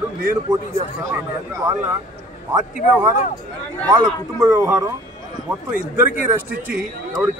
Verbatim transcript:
నేను పోటీ చేస్తాను అనేది వాళ్ళ పార్టీ వ్యవహారం, వాళ్ళ కుటుంబ వ్యవహారం. మొత్తం ఇద్దరికీ రెస్ట్ ఇచ్చి ఎవరికి